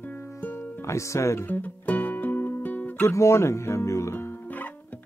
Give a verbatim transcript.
I said, "Good morning, Herr Müller."